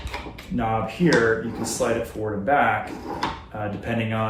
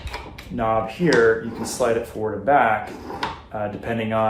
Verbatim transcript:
knob here, you can slide it forward and back uh, depending on